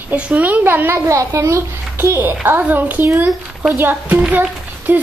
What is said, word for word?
És minden meg lehet enni, ki, azon kívül, hogy a tűzök